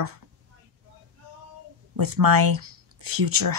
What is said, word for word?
with my future